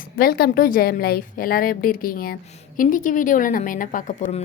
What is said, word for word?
Welcome to Jayam life. எல்லாரும் எப்படி இருக்கீங்க? இன்றைக்கி வீடியோவில் நம்ம என்ன பார்க்க போகிறோம்